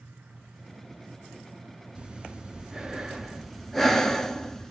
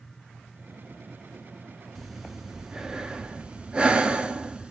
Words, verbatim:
(no speech)